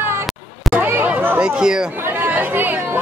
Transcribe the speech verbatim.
Thank you.